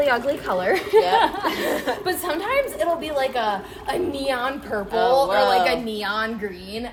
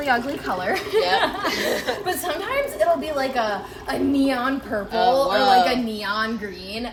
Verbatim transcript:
ugly color. Yeah. But sometimes it'll be like a, a neon purple oh, or like a neon green.